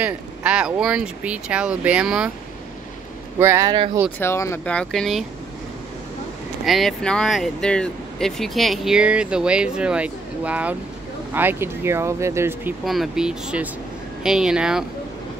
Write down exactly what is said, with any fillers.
At Orange Beach, Alabama. We're at our hotel on the balcony. And if not, there's if you can't hear, the waves are like loud. I could hear all of it. There's people on the beach just hanging out.